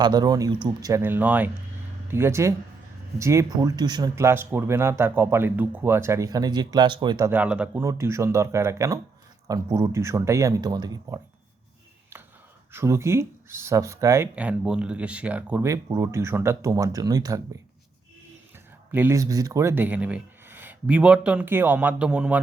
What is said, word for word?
সাধারণ YouTube channel নয়, ঠিক আছে। যে ফুল টিউশন ক্লাস করবে না তার কপালে দুঃখ আছে, আর এখানে যে ক্লাস করে তাদের আলাদা কোনো টিউশন দরকার না। কেন? কারণ পুরো টিউশনটাই আমি তোমাদেরকে পড়াই। শুধু কি সাবস্ক্রাইব অ্যান্ড বন্ধুদেরকে শেয়ার করবে, পুরো টিউশনটা তোমার জন্যই থাকবে। প্লেলিস্ট ভিজিট করে দেখে নেবে। বিবর্তনকে অমাধ্যম অনুমান